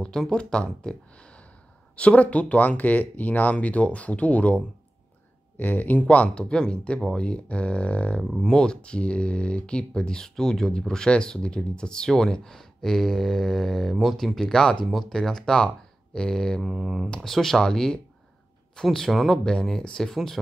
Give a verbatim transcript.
molto importante, soprattutto anche in ambito futuro, eh, in quanto ovviamente poi eh, molti equip di studio, di processo, di realizzazione, eh, molti impiegati, molte realtà eh, sociali funzionano bene se funzionano